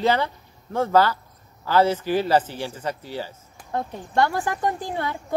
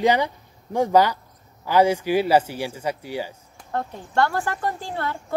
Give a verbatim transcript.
Liliana nos va a describir las siguientes actividades. Ok, vamos a continuar con